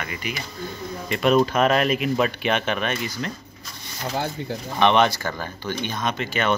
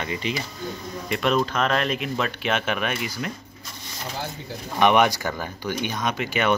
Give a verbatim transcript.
आगे, ठीक है। पेपर उठा रहा है लेकिन बट क्या कर रहा है कि इसमें आवाज़ भी कर रहा है, आवाज़ कर रहा है। तो यहाँ पे क्या